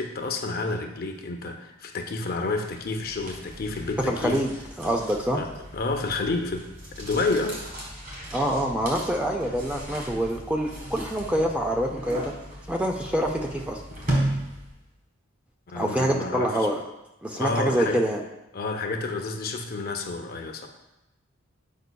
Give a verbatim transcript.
انت اصلا على رجليك، انت في تكييف العربيه، في تكييف الشغل، في تكييف البيت، في الخليج قصدك صح؟ اه في الخليج في دبي. اه اه اه مع نفس ايوه ده اللي انا سمعته، وكل كل حاجه مكيفه، عربيات مكيفه، مثلا في الشارع في تكييف اصلا، او في حاجه بتطلع هواء، بس سمعت حاجه اه زي كده يعني. اه الحاجات الرذاذ دي شفت منها صور، ايوه صح.